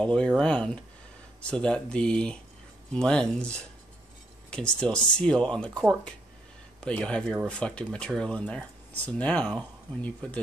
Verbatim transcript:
all the way around so that the lens can still seal on the cork, but you'll have your reflective material in there. So now when you put this